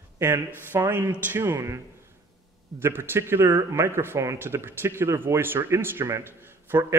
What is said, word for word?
and fine-tune the particular microphone to the particular voice or instrument for